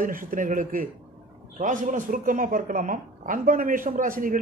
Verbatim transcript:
நட்சத்திரங்களுக்கு ராசி பலன் சுருக்கமாக பார்க்கலாமா? அன்பான மேஷம் ராசினிகள்